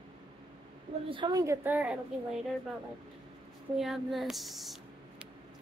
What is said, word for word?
By the time we get there, it'll be later, but like, we have this